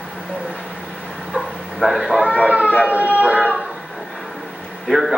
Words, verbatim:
Let us all join together in prayer. Dear God,